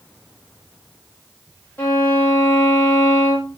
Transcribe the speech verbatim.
(no speech)